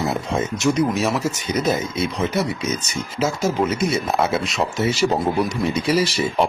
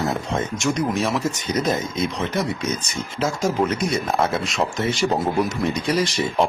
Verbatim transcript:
ভয়। যদি উনি আমাকে ছেড়ে দেয় এই ভয়টা আমি পেয়েছি। ডাক্তার বলে দিলেন আগামী সপ্তাহে এসে বঙ্গবন্ধু মেডিকেলে এসে